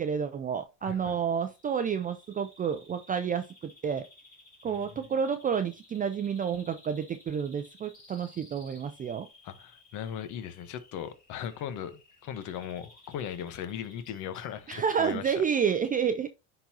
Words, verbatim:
けれども、あはいはい。のストーリーもすごく分かりやすくて、こう、ところどころに聞きなじみの音楽が出てくるので、すごく楽しいと思いますよ。あ、なるほど、いいですね。ちょっと、あの今度、今度というかもう、今夜にでもそれ見て、見てみようかなって思いましぜた。ひ